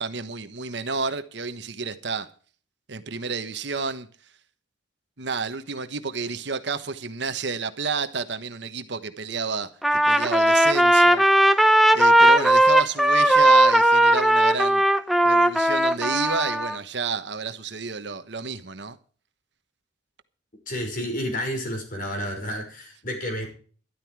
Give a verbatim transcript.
también muy, muy menor, que hoy ni siquiera está en primera división. Nada, el último equipo que dirigió acá fue Gimnasia de La Plata, también un equipo que peleaba, que peleaba el descenso. Eh, pero bueno, dejaba su huella y generaba una gran revolución donde iba, y bueno, ya habrá sucedido lo, lo mismo, ¿no? Sí, sí, y nadie se lo esperaba, la verdad, de que